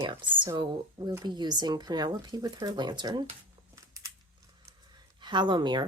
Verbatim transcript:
Yeah, so we'll be using Penelope with her lantern, Hallowmere,